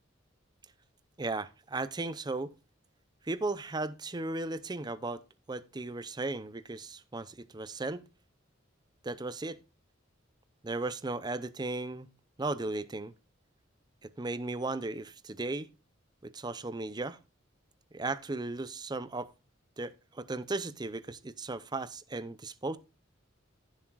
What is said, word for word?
Yeah, I think so. People had to really think about what they were saying because once it was sent, that was it. There was no editing, no deleting. It made me wonder if today, with social media, we actually lose some of the authenticity because it's so fast and disposable.